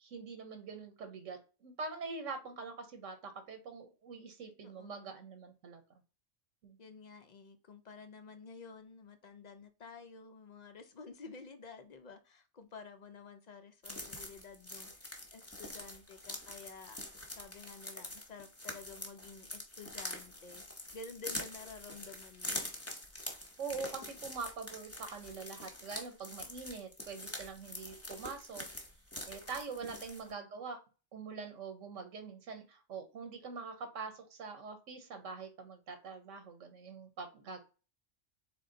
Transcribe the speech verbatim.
hindi naman gano'n kabigat. Parang nahihirapan ka lang kasi bata ka, pero kung iisipin mo Oo. magaan naman talaga. Hmm. 'Yun nga, eh, kumpara naman ngayon matanda na tayo, may mga responsibilidad, 'di ba? Kumpara mo naman sa responsibilidad nung estudyante ka kaya sabi nga nila ang sarap talagang maging estudyante. Gano'n din ba nararamdaman mo? Oo, kasi pumapabor sa kanila lahat lalo 'pag mainit puwede silang hindi pumasok. Eh, tayo wala tayong magagawa, umulan o bumagyo minsan o kung di ka makakapasok sa office, sa bahay ka magtatrabaho gano'n yung pap gag